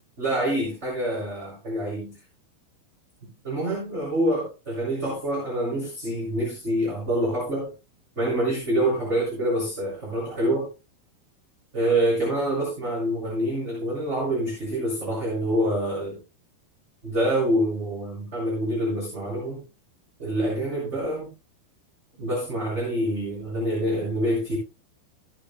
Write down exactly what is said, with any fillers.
لا عيد حاجة، حاجة عيد. المهم هو أغانيه تحفة، أنا نفسي نفسي أحضر له حفلة، مع إني ماليش في جو الحفلات وكده، بس حفلاته حلوة. آه كمان أنا بسمع المغنيين المغنيين العربي مش كتير الصراحة، يعني هو ده ومحمد منير اللي بسمع لهم. الأجانب بقى بسمع أغاني أغاني أجنبية كتير.